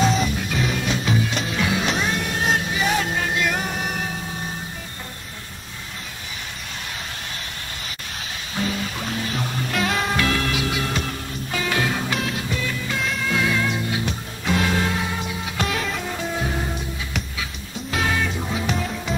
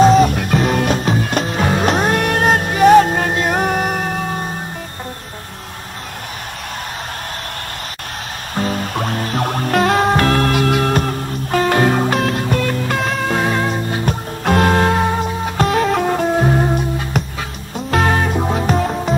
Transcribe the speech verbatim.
(no speech)